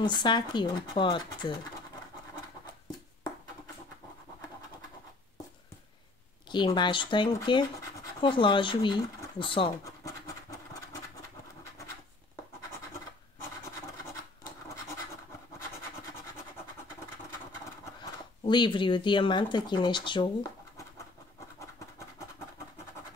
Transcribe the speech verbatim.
um saco e um pote aqui embaixo tenho que o relógio e o sol. O livro e o diamante aqui neste jogo.